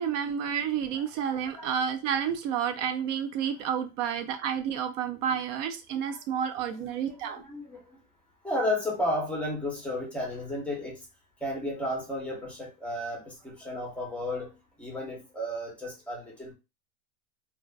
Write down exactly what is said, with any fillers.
Remember reading Salem, uh, Salem's Lot and being creeped out by the idea of vampires in a small ordinary town. Yeah, that's so powerful and good storytelling, isn't it? It can be a transfer your prescrip- uh, prescription of a word, even if uh, just a little.